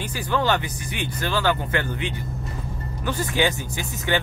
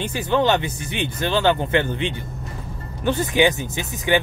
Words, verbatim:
E vocês vão lá ver esses vídeos? Vocês vão dar uma conferida no vídeo? Não se esquecem, vocês se inscrevem.